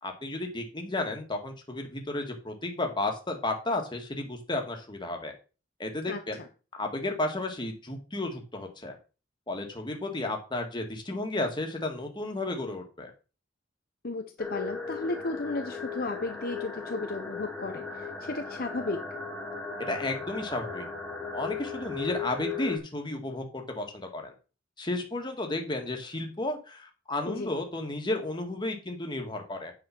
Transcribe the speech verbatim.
আপনি যদি টেকনিক জানেন তখন ছবির ভিতরে যে প্রতীক বা বাস্তা বার্তা আছে সেটি বুঝতে আপনার সুবিধা হবে। এতে দেখবেন আচ্ছা। আবেগের পাশাপাশি যুক্তিও যুক্ত হচ্ছে। ফলে ছবির প্রতি আপনার যে দৃষ্টিভঙ্গি আছে সেটা নতুনভাবে গড়ে উঠবে। বুঝতে পারলাম। তাহলে কেউ ধরুন এই যে শুধু আবেগ দিয়ে যদি ছবিটা উপভোগ করে, সেটা কি স্বাভাবিক? এটা একদমই স্বাভাবিক। অনেকে শুধু নিজের আবেগ দিয়েই ছবি উপভোগ করতে পছন্দ করেন। শেষ পর্যন্ত দেখবেন যে শিল্প জি। আনন্দ তো নিজের অনুভবেই কিন্তু নির্ভর করে।